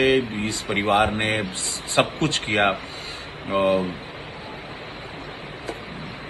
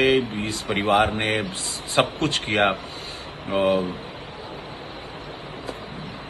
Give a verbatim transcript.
इस परिवार ने सब कुछ किया।